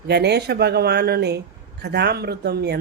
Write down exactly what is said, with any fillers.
గణేశ భగవానుని కథామృతం